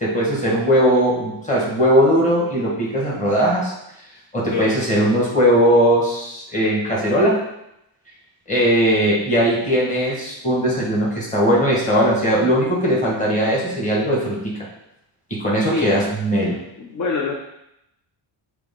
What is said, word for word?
Te puedes hacer un huevo, ¿sabes? Un huevo duro y lo picas en rodajas, o te puedes hacer unos huevos en cacerola. Eh, y ahí tienes un desayuno que está bueno y está balanceado. Lo único que le faltaría a eso sería algo de frutica. Y con eso Sí, quedas melo. bueno, lo-